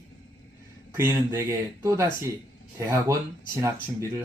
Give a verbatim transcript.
그이는 내게 또다시 대학원 진학 준비를